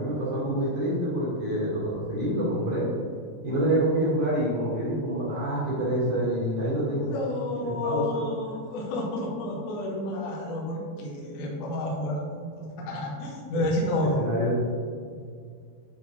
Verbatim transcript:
Me pasó algo muy triste porque lo conseguí, lo compré y no tenía con quién jugar y como que dije como, ah, qué pereza y ahí lo tengo en pausa. No, hermano, ¿por qué? Vamos a jugar juntos. Bebecito.